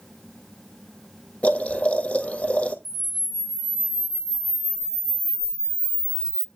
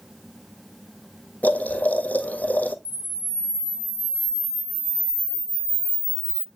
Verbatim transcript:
(no speech)